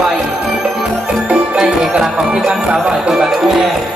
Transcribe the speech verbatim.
ในเอกลักษณ์ของที่บ้านสาวหน่อยตัวบัดแม่